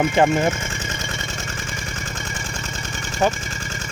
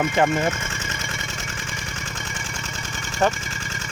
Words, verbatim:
จำๆนะครับครับ